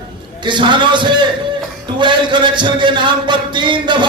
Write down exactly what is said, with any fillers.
किसानों से twelve connection के नाम पर तीन दफा